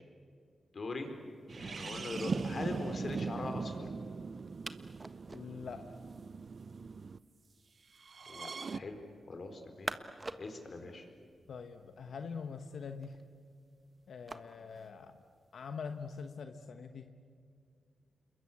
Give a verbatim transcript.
دوري اقول له دلوقتي هل الممثله شعرها اصفر؟ لا. لا حلو خلاص تمام. اسال يا باشا. طيب هل الممثلة دي آه عملت مسلسل السنة دي؟